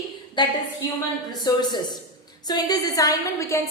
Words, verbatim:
that is human resources. So in this assignment we can